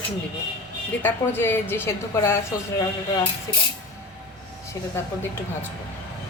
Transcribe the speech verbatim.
রসুন দিব, দিয়ে তারপর যে যে সেদ্ধ করা সবজি রান্নাটা রাখছিলাম সেটা তারপর দিয়ে একটু ভাজবো।